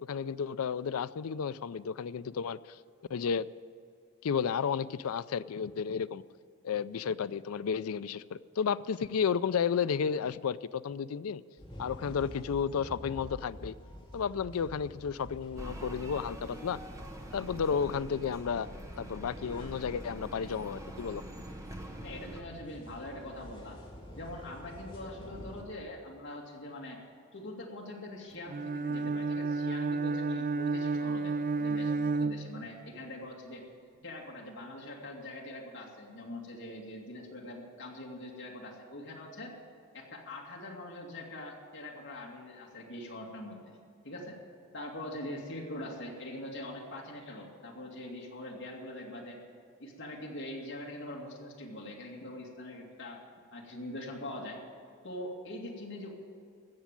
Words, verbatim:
ওখানে কিন্তু ওটা ওদের রাজনীতি কিন্তু অনেক সমৃদ্ধ, ওখানে কিন্তু তোমার ওই যে কি বলে আরো অনেক কিছু আছে আর কি ওদের এরকম আহ, বিষয়পাতি তোমার বেজিং এ বিশেষ করে। তো ভাবতেছি কি ওরকম জায়গাগুলো দেখে আসবো আর কি প্রথম দুই তিন দিন। আর ওখানে ধরো কিছু তো শপিং মল তো থাকবেই, তো ভাবলাম কি ওখানে কিছু শপিং করে নিবো হালকা পাতলা। তারপর ধরো ওখান থেকে আমরা তারপর বাকি অন্য জায়গায় আমরা পাড়ি জমাবো আর কি, কি বলো? হ্যাঁ, এটা তুমি আসলে বেশ ভালো একটা কথা বললা। যেমন আমরা কিন্তু আসলে ধরো যে আমরা হচ্ছে যে মানে চতুর্থের পঞ্চম থেকে শিয়াং যেতে পারি, ঠিক আছে? শিয়াং কিন্তু হচ্ছে কি বৈদেশিক শহর ওদের, ওদের দেশে ওদের দেশে মানে এখানে দেখো হচ্ছে যে টেরাকোটা, যে বাংলাদেশের একটা জায়গায় টেরাকোটা আছে, যেমন হচ্ছে যে এই যে দিনাজপুর একটা কামচুর মধ্যে টেরাকোটা আছে, ওইখানে হচ্ছে একটা আট হাজার মানুষের হচ্ছে একটা টেরাকোটা আর্মি আছে আর কি এই শহরটার মধ্যে, ঠিক আছে? তারপর হচ্ছে যে সিল্ক রোড আছে, এটা কিন্তু হচ্ছে অনেক প্রাচীন একটা রোড। তারপর হচ্ছে এই শহরের দেয়ালগুলো দেখবা যে ইসলামের, কিন্তু এই জায়গাটা কিন্তু আমরা মুসলিম স্ট্রিট বলে, এখানে কিন্তু আবার ইসলামের একটা আহ, কিছু নিদর্শন পাওয়া যায়। তো এই যে চীনে যে